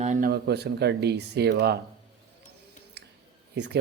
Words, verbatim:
nine number question का D सेवा, इसके